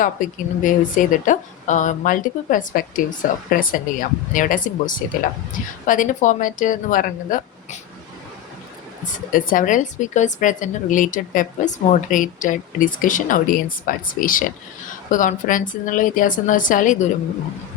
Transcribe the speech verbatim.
ടോപ്പിക്കിന് base ചെയ്തിട്ട് multiple perspectives present ചെയ്യാം ഇവിടെ സിമ്പോസിയത്തിൽ. അപ്പോൾ അതിൻ്റെ ഫോമാറ്റ് എന്ന് പറയുന്നത് several speakers present, related papers, moderated discussion, audience participation. അപ്പോൾ കോൺഫറൻസ് എന്നുള്ള വ്യത്യാസം എന്ന് വെച്ചാൽ ഇതൊരു